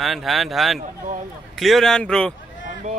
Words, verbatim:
Hand, hand, hand. Clear hand, bro.